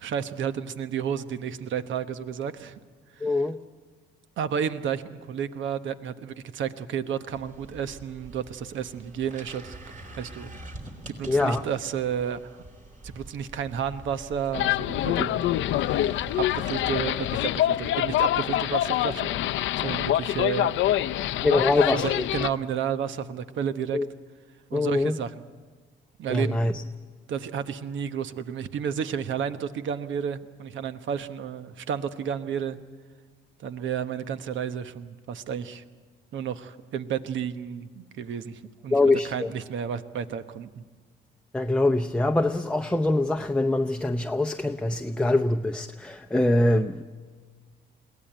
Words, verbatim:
scheißt du dir halt ein bisschen in die Hose die nächsten drei Tage, so gesagt. Mhm. Aber eben, da ich mit einem Kollegen war, der hat mir halt wirklich gezeigt, okay, dort kann man gut essen, dort ist das Essen hygienisch, dort kannst du, die benutzen ja. nicht das, äh, sie benutzen nicht kein Hahnwasser, also abgefüllte, nicht, nicht abgefüllte Wasser, sondern Mineralwasser, genau, Mineralwasser von der Quelle direkt und mhm. solche Sachen. Ja, eben, nice. Da hatte ich nie große Probleme. Ich bin mir sicher, wenn ich alleine dort gegangen wäre und ich an einen falschen Standort gegangen wäre, dann wäre meine ganze Reise schon fast eigentlich nur noch im Bett liegen gewesen und glaube ich würde nicht mehr weiter konnten. Ja, glaube ich. Ja, aber das ist auch schon so eine Sache, wenn man sich da nicht auskennt, weißt du, egal wo du bist. Äh,